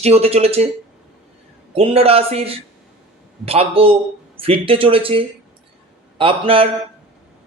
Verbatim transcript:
হতে চলেছে, কন্যা রাশির ভাগ্য ফিরতে চলেছে, আপনার